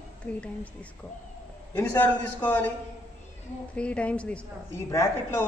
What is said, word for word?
Three times తీసుకో. ఎన్నిసార్లు తీసుకోవాలి? త్రీ టైమ్స్ తీసుకోవాలి. ఈ బ్రాకెట్లో